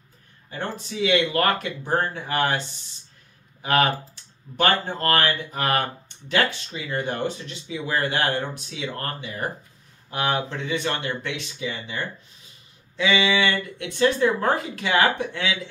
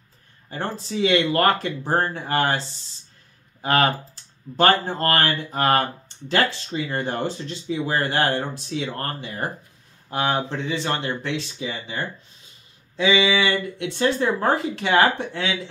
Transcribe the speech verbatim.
I don't see a lock and burn uh, uh, button on uh, Deck Screener, though, so just be aware of that. I don't see it on there, uh, but it is on their base scan there. And it says their market cap and